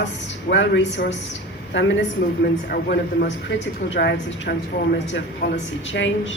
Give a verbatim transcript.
well-resourced feminist movements are one of the most critical drives of transformative policy change.